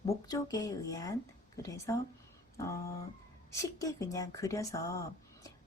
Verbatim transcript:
목적에 의한, 그래서 어, 쉽게 그냥 그려서